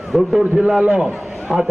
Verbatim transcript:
గుంటూరు జిల్లాలో